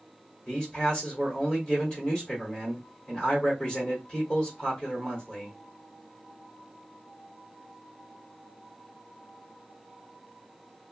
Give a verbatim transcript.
These passes were only given to newspapermen, and I represented People's Popular Monthly.